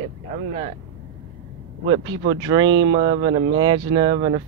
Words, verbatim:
I'm not what people dream of and imagine of and